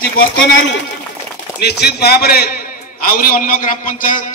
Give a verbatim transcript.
ବର୍ତ୍ତମାନରୁ ନିଶ୍ଚିତ ଭାବରେ ଆହୁରି ଅନ୍ୟ ଗ୍ରାମ ପଞ୍ଚାୟତ